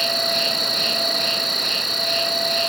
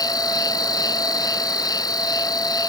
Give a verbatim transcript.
(no speech)